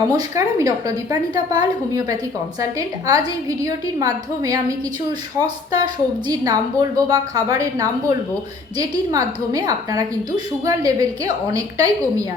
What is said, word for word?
नमस्कार आमी डॉक्टर दीपानिता पाल homeopathy consultant. आज এই ভিডিওটির মাধ্যমে আমি কিছু সস্তা সবজির নাম বলবো বা খাবারের নাম বলবো যেটির মাধ্যমে আপনারা কিন্তু সুগার লেভেলকে অনেকটাই কমিয়ে